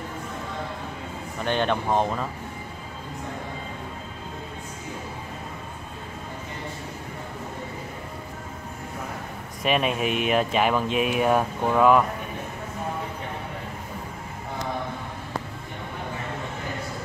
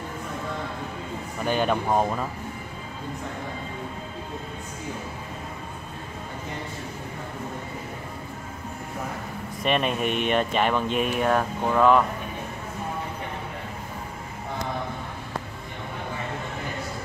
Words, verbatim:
Ở đây là đồng hồ của nó. Xe này thì chạy bằng dây Coro.